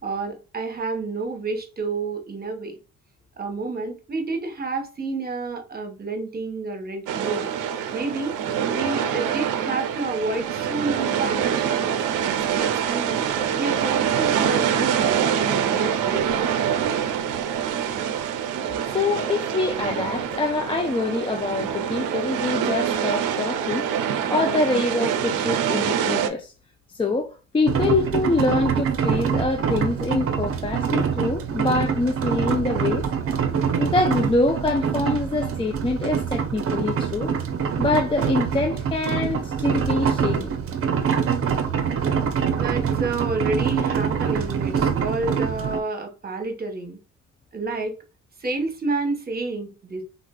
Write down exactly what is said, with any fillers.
or I have no wish to, in a way. A moment we did have seen a, a blending a red glow. Maybe we did have to avoid so many conversations. Excuse me, your thoughts are good and very So, if we adapt, uh, I worry about the people who just stop talking or the rise of the truth in the forest. So, people who learn to phrase uh, things in persuasive true but misleading the ways. The law confirms the statement is technically true, but the intent can still be shady. That's uh, already happening. It's called uh, palliating. Like salesman saying this